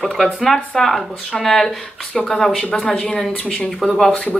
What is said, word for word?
podkład z Narsa albo z Chanel. Wszystkie okazały się beznadziejne, nic mi się nie podobało, wszystkie były